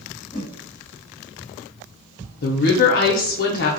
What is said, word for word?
The river ice went out.